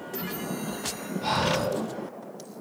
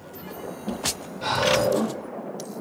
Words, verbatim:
(no speech)